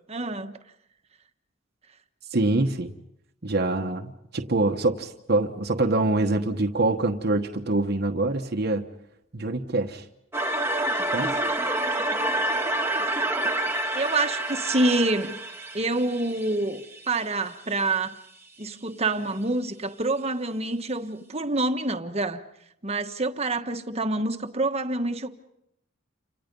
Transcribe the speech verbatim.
Ah, Sim, sim. Já, tipo, só, só, só pra dar um exemplo de qual cantor, tipo, tô ouvindo agora, seria Johnny Cash. Conhece? eu acho que se eu parar para escutar uma música, provavelmente eu vou, por nome não, Gá, mas se eu parar para escutar uma música, provavelmente eu